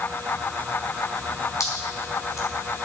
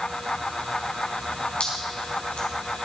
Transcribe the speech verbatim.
(no speech)